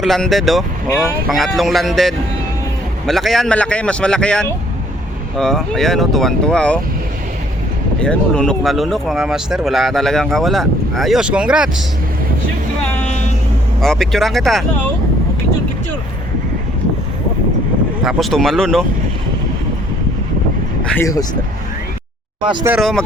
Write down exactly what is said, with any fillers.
Landed oh. Oh, pangatlong landed. Malaki yan, malaki, mas malaki yan. Oh, ayan oh, tuwan-tuwa oh. Ayan oh, lunok na lunok mga master, wala talagang kawala. Ayos, congrats. Oh, picturean kita. Picture, picture. Tapos tumalon oh. Ayos. Master oh,